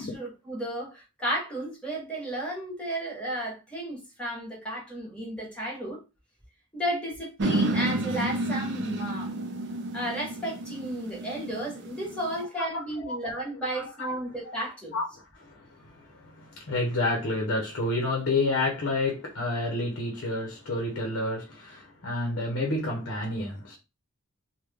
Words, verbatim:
to to the cartoons where they learn their uh, things from the cartoon in the childhood, the discipline as well as some uh, uh, respecting elders. This all can be learned by seeing the cartoons. Exactly, that's true. You know, they act like uh, early teachers, storytellers, and uh, maybe companions.